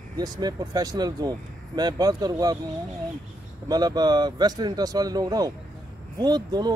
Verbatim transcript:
जिसमें प्रोफेशनल्स हों। मैं बात करूँगा मतलब वेस्टर्न इंटरेस्ट वाले लोग ना हों, वो दोनों